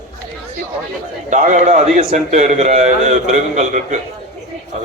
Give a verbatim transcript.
டாகை விட அதிக சென்ட் எடுக்கிற மிருகங்கள் இருக்கு.